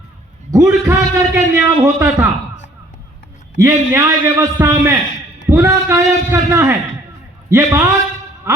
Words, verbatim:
गुड़ खा करके न्याय होता था। ये न्याय व्यवस्था में पुनः कायम करना है। ये बात